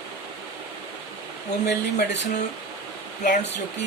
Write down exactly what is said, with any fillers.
वो mainly medicinal plants जो कि